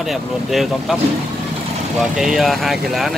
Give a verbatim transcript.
đẹp luôn, đều tóm tóc. Và cái hai cái lá này